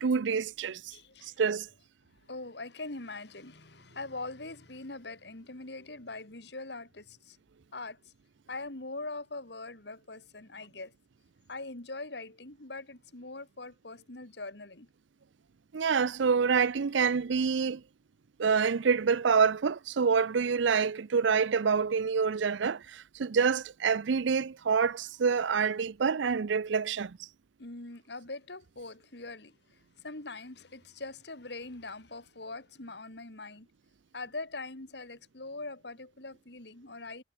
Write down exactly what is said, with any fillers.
to de-stress. Stress. Oh, I can imagine. I've always been a bit intimidated by visual artists. Arts. I am more of a word web person, I guess. I enjoy writing, but it's more for personal journaling. Yeah, so writing can be uh, incredible powerful. So what do you like to write about in your journal? So just everyday thoughts uh, are deeper and reflections. Mm, a bit of both, really. Sometimes it's just a brain dump of what's ma- on my mind. Other times I'll explore a particular feeling or idea